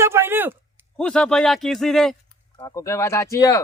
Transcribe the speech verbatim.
તો ભાઈ હું છે ભાઈ આ કીસી રે કાકો કે વાત સાચી